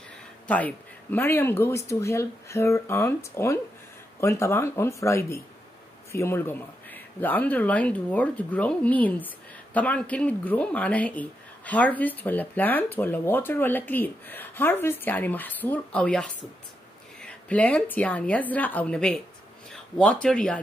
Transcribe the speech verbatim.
طيب مريم goes to help her aunt on on طبعا on Friday في يوم الجمعة. The underlined word grow means طبعا كلمة grow معناها ايه؟ harvest ولا plant ولا water ولا clean. harvest يعني محصول أو يحصد. plant يعني يزرع أو نبات. water يعني